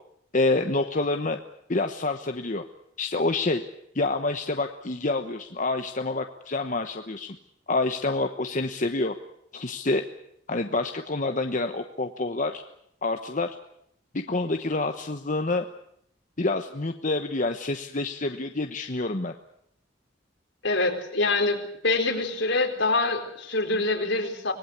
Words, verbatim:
e, noktalarını biraz sarsabiliyor. İşte o şey, ya ama işte bak ilgi alıyorsun, aa işte ama bak güzel maaş alıyorsun, aa işte ama bak o seni seviyor. İşte hani başka konulardan gelen o pohpohlar, artılar bir konudaki rahatsızlığını biraz mute'layabiliyor, yani sessizleştirebiliyor diye düşünüyorum ben. Evet, yani belli bir süre daha sürdürülebilir